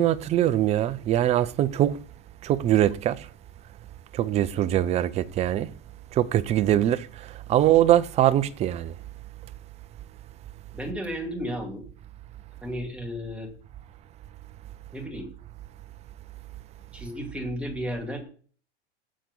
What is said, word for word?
Hatırlıyorum ya. Yani aslında çok çok cüretkar. Çok cesurca bir hareket yani. Çok kötü gidebilir. Ama o da sarmıştı yani. Ben de beğendim ya onu. Hani ee, ne bileyim, çizgi filmde bir yerden